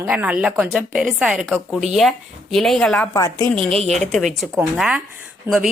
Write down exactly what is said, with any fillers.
நல்லா கொஞ்சம் பெருசாக இருக்கக்கூடிய இலைகளாக பார்த்து நீங்கள் எடுத்து வச்சுக்கோங்க. உங்கள்